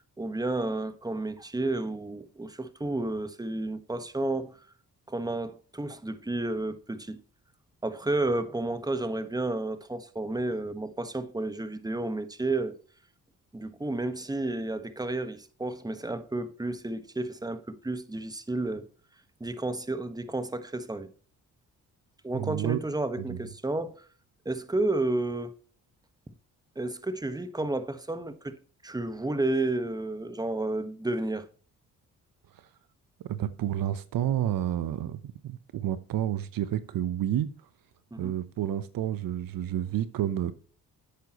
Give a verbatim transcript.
ou bien euh, comme métier, ou, ou surtout euh, c'est une passion qu'on a tous depuis euh, petit. Après, euh, pour mon cas, j'aimerais bien euh, transformer euh, ma passion pour les jeux vidéo en métier. Euh, Du coup, même s'il y a des carrières e-sports, mais c'est un peu plus sélectif et c'est un peu plus difficile euh, d'y consi- d'y consacrer sa vie. On continue Mhm. toujours avec mes questions. Est-ce que, euh, est-ce que tu vis comme la personne que tu voulais euh, genre, euh, devenir? Euh, ben, pour l'instant, euh, pour ma part, je dirais que oui. Mhm. Euh, pour l'instant, je, je- je vis comme,